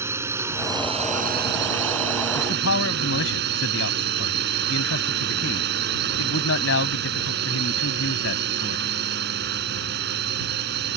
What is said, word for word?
With the power of demolition, said the opposite party, be entrusted to the king, it would not now be difficult for him to abuse that authority.